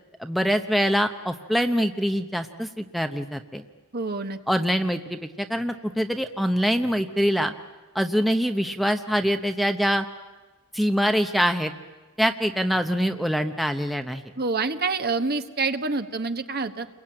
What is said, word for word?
बऱ्याच वेळेला ऑफलाईन मैत्री ही जास्त स्वीकारली जाते, हो, नक्कीच. ऑनलाईन मैत्रीपेक्षा. कारण कुठेतरी ऑनलाईन मैत्रीला अजूनही विश्वासार्हतेच्या ज्या सीमारेषा आहेत, त्या काही त्यांना अजूनही ओलांडता आलेल्या नाहीत. हो आणि काय अ, मिसगाईड पण होतं. म्हणजे काय होतं